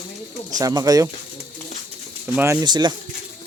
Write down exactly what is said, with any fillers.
Sama kayo. Samahan nyo sila.